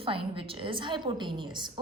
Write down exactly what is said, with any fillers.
find which is hypotenuse.